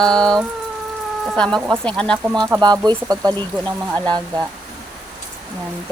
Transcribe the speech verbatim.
Uh, kasama ko kasi ang anak ko mga kababoy sa pagpaligo ng mga alaga. Yan.